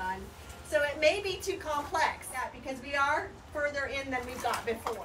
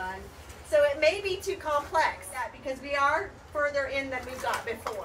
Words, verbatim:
So it may be too complex because we are further in than we got before.